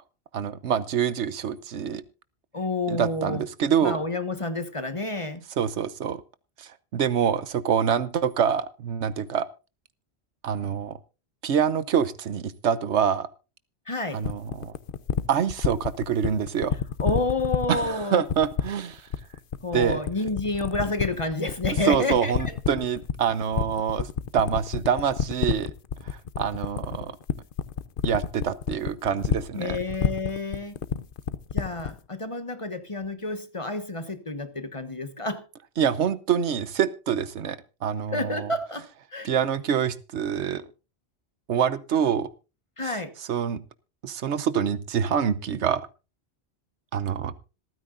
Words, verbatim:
あの、ま、重々承知だったんおお、ですけまあ、ど親御さんですからね。そうそうそう。でも、そこをなんとか、なんていうか、あの、ピアノ教室に行った後は、あはい。の、アイスを買ってくれるんですよ。おお。こう、で人参をぶら下げる感じですそうそう、ほんね。とに、あの、だましだまし、あの、やってたっていう感じですね。へえ。じゃあ、頭ん中でピアノ教室とアイスがセットになってる感じですか？いや、ほんとにセットですね。あの、ピアノ教室終わると、はい。そんその外に自販機が、あの